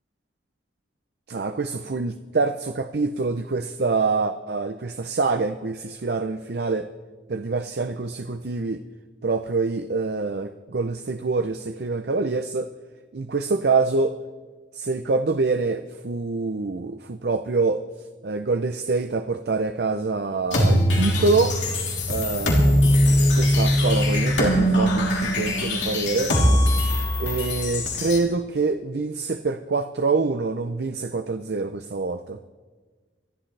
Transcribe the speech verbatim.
Ah, questo fu il terzo capitolo di questa, eh, di questa saga in cui si sfilarono in finale per diversi anni consecutivi proprio i eh, Golden State Warriors e i Cleveland Cavaliers. In questo caso, se ricordo bene, fu, fu proprio eh, Golden State a portare a casa il titolo. Eh, questa storia ovviamente è un po' di parere e credo che vinse per quattro a uno, non vinse quattro a zero questa volta.